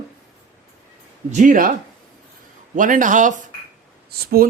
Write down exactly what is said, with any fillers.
jeera one and half spoon